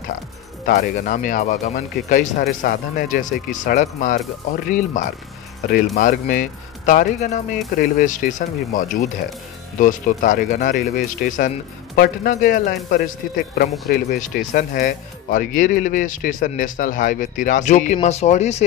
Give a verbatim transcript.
था। तारेगना में आवागमन के कई सारे साधन हैं, जैसे कि सड़क मार्ग और रेल मार्ग। रेल मार्ग में तारेगना में एक रेलवे स्टेशन भी मौजूद है। दोस्तों, तारेगना रेलवे स्टेशन पटना गया लाइन पर स्थित एक प्रमुख रेलवे स्टेशन है और ये रेलवे स्टेशन नेशनल हाईवे तिरासी जो कि मसौढ़ी से